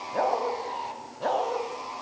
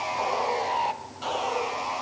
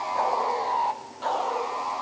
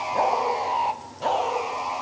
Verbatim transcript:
(no speech)